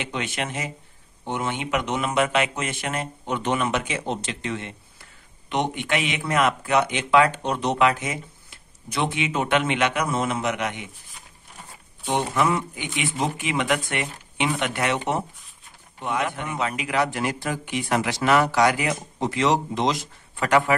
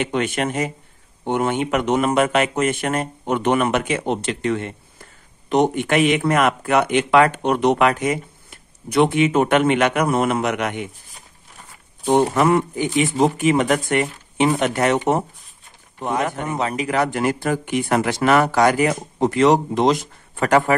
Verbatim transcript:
Equation है और वहीं पर दो नंबर का इक्वेशन है और दो नंबर के ऑब्जेक्टिव है। तो इकाई एक में आपका एक पार्ट और दो पार्ट है जो कि टोटल मिलाकर नौ नंबर का है। तो हम इस बुक की मदद से इन अध्यायों को तो आज हम वांडीग्राफ जनित्र की संरचना, कार्य, उपयोग, दोष फटाफट